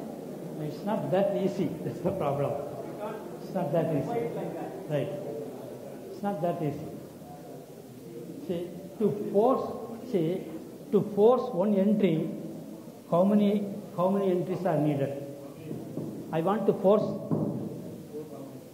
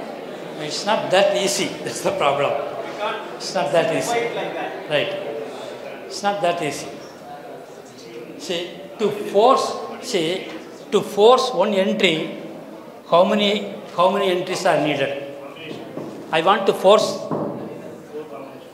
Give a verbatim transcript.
It's not that easy. That's the problem. It's not that easy. Right. It's not that easy. See, to force, see, to force one entry, how many, how many entries are needed? I want to force